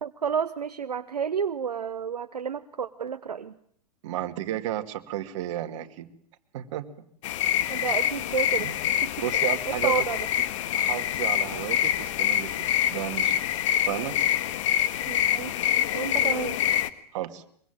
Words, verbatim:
طب خلاص ماشي، ابعتها لي و... وهكلمك واقول لك رأيي. ما انت كده كده هتشكري فيا يعني اكيد. ده اكيد كده كده. بصي اهم حاجه بس التواضع ده. حافظي على هواياتك واستمري فيها، ده مش فاهمه. وانت كمان. خالص.